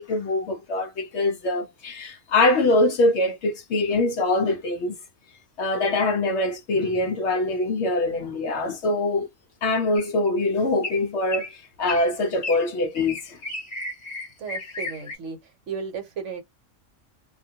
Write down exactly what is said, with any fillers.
to move abroad because uh, I will also get to experience all the things uh, that I have never experienced while living here in India. So I'm also, you know, hoping for uh, such opportunities. Definitely. You will definitely